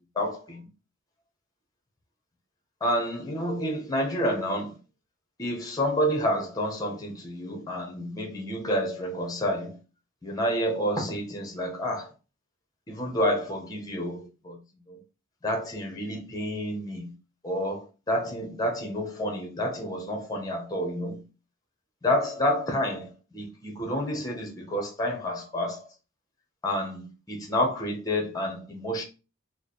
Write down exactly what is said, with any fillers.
without pain. And you know, in Nigeria now, if somebody has done something to you and maybe you guys reconcile, you now hear us say things like, ah, even though I forgive you, but you know, that thing really pained me, or that thing that thing no funny, that thing was not funny at all, you know. That's that time, you, you could only say this because time has passed and it's now created an emotion